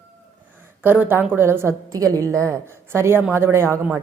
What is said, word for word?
கருவை தாங்கக்கூடிய அளவு சக்திகள் இல்லை, சரியாக மாதவிடாய் ஆக மாட்டேன்.